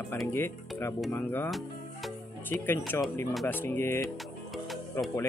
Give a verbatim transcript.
lapan ringgit, kerabu mangga, chicken chop lima belas ringgit, keropok